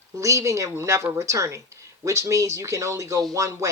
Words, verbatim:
leaving and never returning, which means you can only go one way.